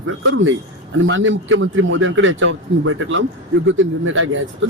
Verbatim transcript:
करू नये आणि माननीय मुख्यमंत्री मोदयांकडे याच्यावर बैठक लावून योग्य ते निर्णय काय घ्यायचा